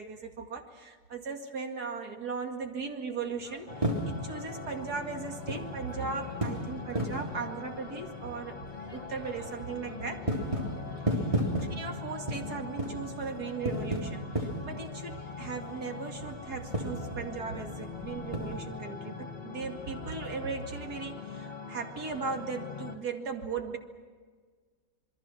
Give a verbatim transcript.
I guess I forgot, but just when uh, it launched the Green Revolution, it chooses Punjab as a state. Punjab, I think Punjab, Andhra Pradesh or Uttar Pradesh, something like that. Three or four states have been chosen for the Green Revolution, but it should have never should have chosen Punjab as a Green Revolution country. But the people were actually very happy about that to get the vote.